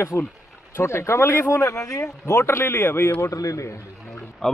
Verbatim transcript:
फूल छोटे कमल की फूल है ना जी, वाटर लिली है भैया, वाटर लिली है। अब